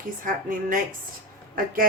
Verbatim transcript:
his happening next. Again,